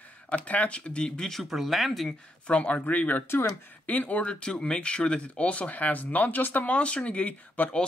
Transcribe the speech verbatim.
attach the Beat Trooper landing from our graveyard to him in order to make sure that it also has not just a monster negate, but also